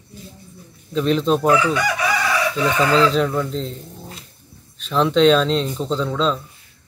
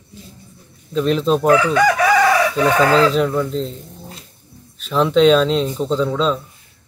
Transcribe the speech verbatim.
ఇంకా వీళ్ళతో పాటు వీళ్ళకి సంబంధించినటువంటి శాంతయ్య అని ఇంకొకతను కూడా